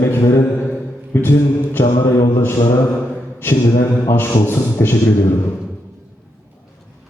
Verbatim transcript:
Veren bütün canlara, yoldaşlara şimdiden aşk olsun. Teşekkür ediyorum.